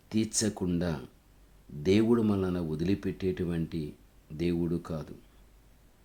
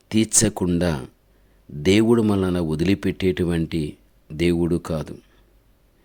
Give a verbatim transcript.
తీర్చకుండా దేవుడు మనల్ని వదిలిపెట్టేటువంటి దేవుడు కాదు.